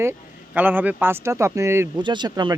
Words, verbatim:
Colour হবে পাঁচটা। তো আপনি বোঝার সাথে আমরা